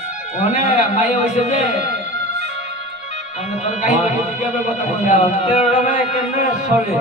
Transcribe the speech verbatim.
one মায়ে হইছে যে ওনে তোর কাই বাকি দিকে কথা বলতে তেরো টাকা কেমনে চলে